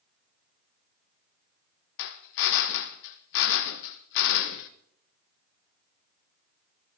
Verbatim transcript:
(no speech)